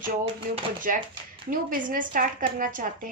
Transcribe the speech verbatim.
job, new project, new business start करना चाहते